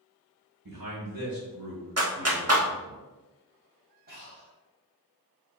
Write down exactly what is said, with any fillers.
Behind this group.